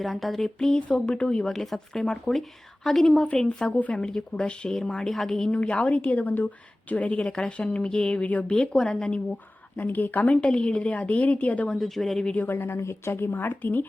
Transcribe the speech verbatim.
ಅಂತಾದರೆ ಪ್ಲೀಸ್ ಹೋಗ್ಬಿಟ್ಟು ಇವಾಗಲೇ ಸಬ್ಸ್ಕ್ರೈಬ್ ಮಾಡ್ಕೊಳ್ಳಿ. ಹಾಗೆ ನಿಮ್ಮ ಫ್ರೆಂಡ್ಸ್ ಹಾಗೂ ಫ್ಯಾಮಿಲಿಗೆ ಕೂಡ ಶೇರ್ ಮಾಡಿ. ಹಾಗೆ ಇನ್ನು ಯಾವ ರೀತಿಯಾದ ಒಂದು ಜ್ಯುವೆಲರಿಗಳ ಕಲೆಕ್ಷನ್ ನಿಮಗೆ ವಿಡಿಯೋ ಬೇಕು ಅನ್ನೋದನ್ನ ನೀವು ನನಗೆ ಕಮೆಂಟಲ್ಲಿ ಹೇಳಿದರೆ ಅದೇ ರೀತಿಯಾದ ಒಂದು ಜ್ಯುವೆಲರಿ ವಿಡಿಯೋಗಳನ್ನ ನಾನು ಹೆಚ್ಚಾಗಿ ಮಾಡ್ತೀನಿ.